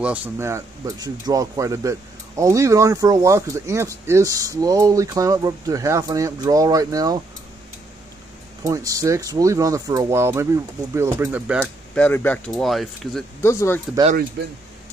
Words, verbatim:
less than that, but it should draw quite a bit. I'll leave it on here for a while because the amps is slowly climbing up to half an amp draw right now, zero point six. We'll leave it on there for a while. Maybe we'll be able to bring that back battery back to life because it does look like the battery's been